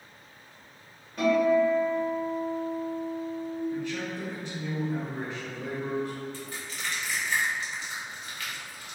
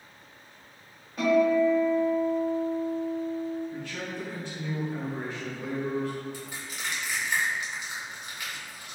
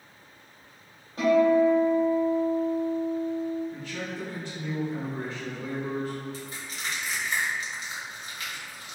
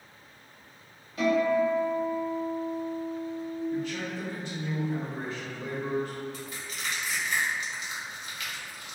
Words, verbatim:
Reject the continual aberration of laborers.